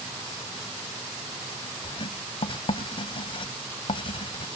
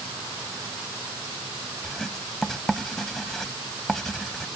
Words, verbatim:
(no speech)